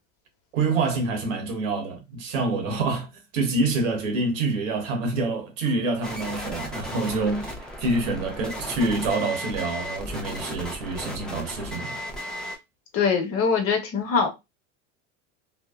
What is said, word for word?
规划性还是蛮重要的。像我的话，就及时的决定拒绝掉他们掉拒绝掉他们的 offer，然后就继续选择跟去找导师聊，然后去面试，去申请导师什么的。对，所以我觉得挺好。